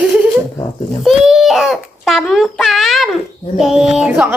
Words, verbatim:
ตำปามคือสอง